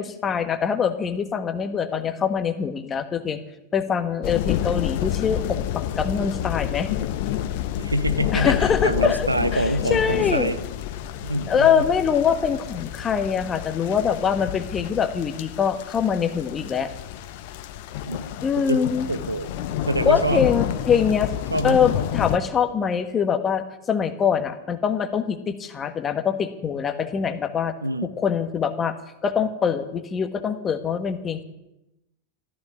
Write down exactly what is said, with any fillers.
สไตล์นะแต่ถ้าเกิดเพลงที่ฟังแล้วไม่เบื่อตอนนี้เข้ามาในหูอีกนะคือเพลงเคยฟังเออเพลงเกาหลีที่ชื่ออกปักกัมนัมสไตล์ไหมใช่เออไม่รู้ว่าเป็นของใครอะค่ะแต่รู้ว่าแบบว่ามันเป็นเพลงที่แบบอยู่ดีก็เข้ามาในหูอีกแล้วอืมว่าเพลงเพลงเนี้ยเออถามว่าชอบไหมคือแบบว่าสมัยก่อนอ่ะมันต้องมันต้องฮิตติดชาร์ตอยู่แล้วมันต้องติดหูแล้วไปที่ไหนแบบว่าทุกคนคือแบบว่าก็ต้องเปิดวิทยุก็ต้องเปิดเพราะว่าเป็นเพลง